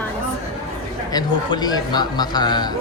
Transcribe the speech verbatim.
And hopefully ma maka